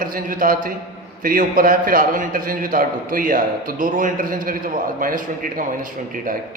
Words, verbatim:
Interchange with are three, फिर ये ऊपर आया, फिर are one interchange with are to, तो ये आया, तो दो रो इंटरचेंज करके तो माइनस ट्वेंटी एट का माइनस ट्वेंटी एट आया।